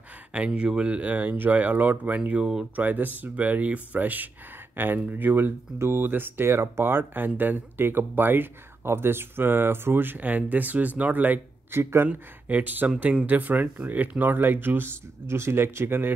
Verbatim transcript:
and you will uh, enjoy a lot when you try this. Very fresh, and you will do this, tear apart and then take a bite of this uh, fruit. And this is not like chicken, it's something different. It's not like juice juicy like chicken. It's